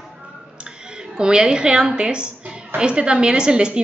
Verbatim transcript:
Como ya dije antes, este también es el destino